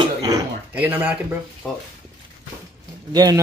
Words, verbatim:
Eat more. Can I get another napkin, bro? Oh. Get another.